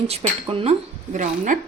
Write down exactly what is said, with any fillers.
ఇంచి పెట్టుకున్న ground nut,